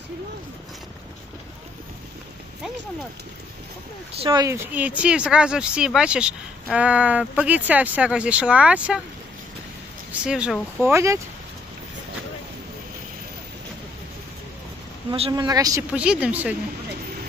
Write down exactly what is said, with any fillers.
Все, і, і ці зразу всі, бачиш, е, поліція вся розійшлася, всі вже уходять. Може ми нарешті поїдемо сьогодні?